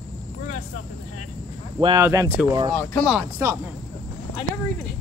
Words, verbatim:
We're messed up in the head. Wow, them two are. Oh, come on, stop, man. I never even hit.